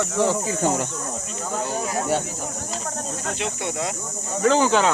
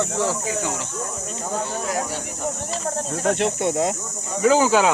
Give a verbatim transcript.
बेटा चौक तो मिळवून करा.